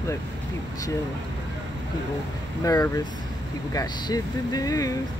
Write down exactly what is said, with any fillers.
Look, people chilling, people nervous, people got shit to do.